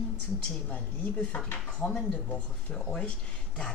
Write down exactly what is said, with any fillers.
zum Thema Liebe für die kommende Woche für euch. Da